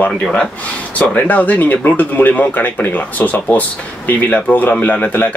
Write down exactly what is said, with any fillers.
வாரண்டியோட. So ரெண்டாவது நீங்கள் Bluetooth மூலியமாக கனெக்ட் பண்ணிக்கலாம். ஸோ சப்போஸ் டிவியில் ப்ரோக்ராம் இல்லாத நேரத்தில்